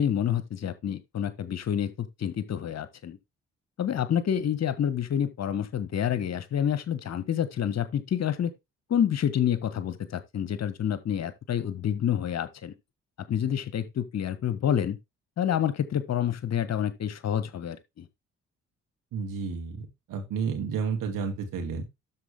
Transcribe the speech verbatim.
মনে হচ্ছে যে আপনি কোন একটা বিষয় নিয়ে খুব চিন্তিত হয়ে আছেন। তবে আপনাকে এই যে আপনার বিষয় নিয়ে পরামর্শ দেওয়ার আগে আসলে আমি আসলে জানতে চাচ্ছিলাম যে আপনি ঠিক আসলে কোন বিষয়টি নিয়ে কথা বলতে চাচ্ছেন? যেটার জন্য আপনি এতটাই উদ্বিগ্ন হয়ে আছেন? আপনি যদি সেটা একটু ক্লিয়ার করে বলেন, তাহলে আমার ক্ষেত্রে পরামর্শ দেওয়াটা অনেকটাই সহজ হবে আরকি। জি, আপনি যেমনটা জানতে চাইলেন